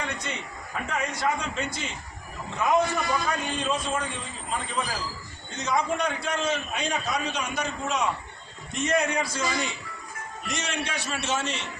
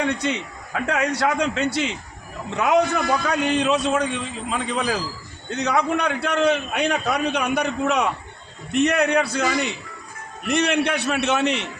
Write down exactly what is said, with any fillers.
ఇచ్చి అంటే ఐదు శాతం పెంచి రావాల్సిన బకాయిలు ఈ రోజు కూడా మనకి ఇవ్వలేదు. ఇది కాకుండా రిటైర్ అయిన కార్మికులందరికీ కూడా డిఏ ఏరియర్స్ కానీ లీవ్ ఎన్కాష్మెంట్ కానీ